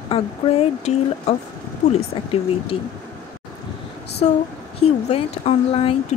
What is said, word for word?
a great deal of police activity. So he went online to